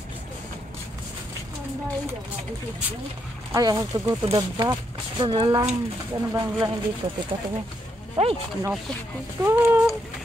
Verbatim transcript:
Ay, I have to go to the back. To the line. Ano ba ang line dito? Teka, teka. Ay, ano ko?